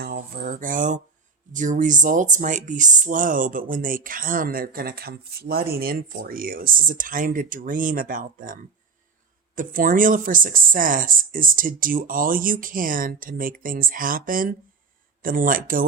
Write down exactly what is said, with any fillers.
Now, Virgo, your results might be slow, but when they come, they're going to come flooding in for you. This is a time to dream about them. The formula for success is to do all you can to make things happen, then let go